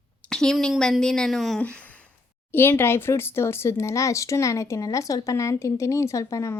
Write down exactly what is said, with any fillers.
evening ಬಂದು ನಾನು ಏನು ಡ್ರೈ ಫ್ರೂಟ್ಸ್ ತೋರಿಸಿದ್ನಲ್ಲ ಅಷ್ಟು ನಾನೇ ತಿನ್ನಲ್ಲ, ಸ್ವಲ್ಪ ನಾನು ತಿಂತೀನಿ, ಇನ್ನು ಸ್ವಲ್ಪ ನಮ್ಮ